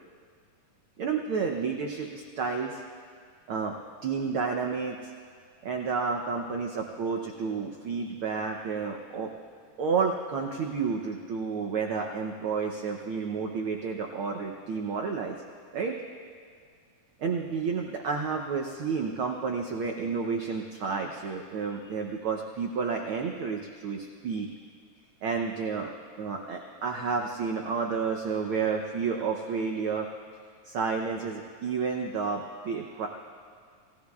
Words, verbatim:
You know, the leadership styles, uh, team dynamics, and the company's approach to feedback uh, all all contribute to whether employees uh, feel motivated or demoralized, right? And you know, I have uh, seen companies where innovation thrives uh, um, uh, because people are encouraged to speak, and uh, uh, I have seen others uh, where fear of failure silences even the pe-